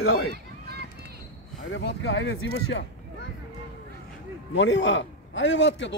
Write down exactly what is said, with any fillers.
Dawaj. Haydi Wodka, haydi, sieh was hier. Noch nicht mal. Haydi Wodka.